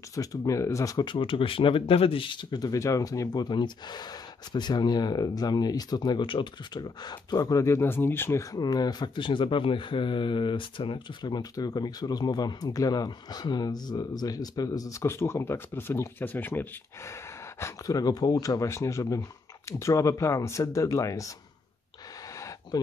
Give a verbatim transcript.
coś tu mnie zaskoczyło, czegoś, nawet, nawet jeśli czegoś dowiedziałem, to nie było to nic specjalnie dla mnie istotnego czy odkrywczego. Tu akurat jedna z nielicznych faktycznie zabawnych scenek, czy fragmentu tego komiksu, rozmowa Glena z, z, z, z Kostuchą, tak, z personifikacją śmierci, która go poucza właśnie, żeby draw up a plan, set deadlines.